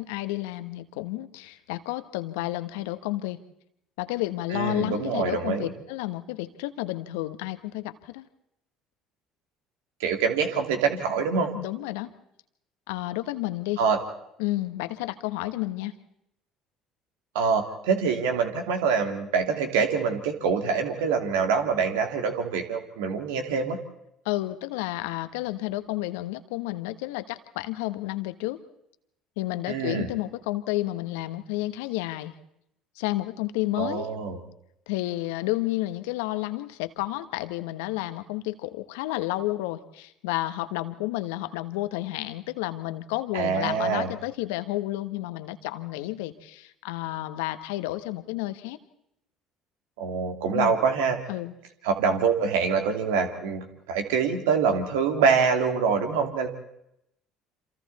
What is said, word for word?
ai đi làm thì cũng đã có từng vài lần thay đổi công việc, và cái việc mà lo Ừm, lắng đúng cái thay rồi, đổi đồng công ý. việc đó là một cái việc rất là bình thường, ai cũng phải gặp hết á. Kiểu, cảm giác không thể tránh khỏi, đúng hông? Đúng rồi đó. Ờ, đối với mình đi Ờ. ừm, bạn có thể đặt câu hỏi cho mình nha. Ờ, thế thì nha, mình thắc mắc là bạn có thể kể cho mình cái cụ thể một cái lần nào đó mà bạn đã thay đổi công việc hông? Mình muốn nghe thêm á. Ừ, tức là, à, cái lần thay đổi công việc gần nhất của mình đó chính là chắc khoảng hơn một năm về trước. Thì mình đã chuyển từ Ừm. một cái công ty mà mình làm một thời gian khá dài sang một cái công ty mới. Ồ! Thì, ờ, đương nhiên là những cái lo lắng sẽ có, tại vì mình đã làm ở công ty cũ khá là lâu rồi, và hợp đồng của mình là hợp đồng vô thời hạn, tức là mình có quyền làm ở đó cho À! tới khi về hưu luôn, nhưng mà mình đã chọn nghỉ việc, à, và thay đổi sang một cái nơi khác. Ồ, cũng Ừm. lâu quá ha. Ừ. Hợp đồng vô thời hạn là coi như là, ừm, phải ký tới lần thứ ba luôn rồi, đúng hông? Nên